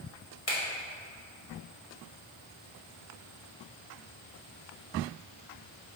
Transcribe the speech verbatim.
(no speech)